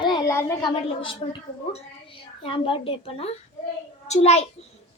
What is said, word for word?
எல்லாருமே கமெண்ட்ல விஷ் பண்ணிட்டு போவோம். என் பர்த்டே எப்பனா ஜூலை